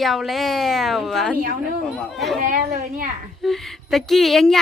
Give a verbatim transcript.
เดียวแล้วเหนียวนึ่งแท้เลยเนี่ยตะกี้เอง